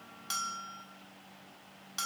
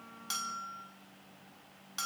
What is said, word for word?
(no speech)